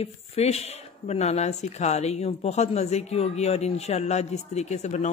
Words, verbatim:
fish बनाना सिखा रही हूँ, बहुत मज़े की होगी और इंशाल्लाह जिस तरीके से बनाऊँ